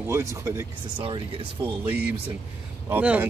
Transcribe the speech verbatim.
Woods with it because it's already it's full of leaves and all no, kinds